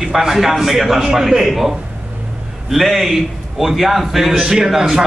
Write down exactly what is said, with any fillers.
Τι πάει να κάνουμε για το ασφαλιστικό. Λέει ότι αν θέλετε